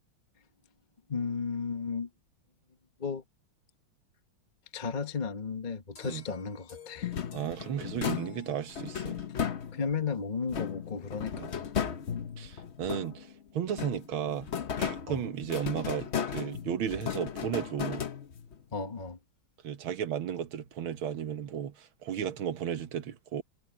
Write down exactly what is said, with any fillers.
음, 뭐, 잘하진 않는데 못하지도 않는 것 같아. 아, 그럼 계속 있는 게 나을 수도 있어. 그냥 맨날 먹는 거 먹고 그러니까. 나는 혼자 사니까 가끔 이제 엄마가 그 요리를 해서 보내줘. 어, 어. 그 자기가 맞는 것들을 보내줘. 아니면 뭐 고기 같은 거 보내줄 때도 있고.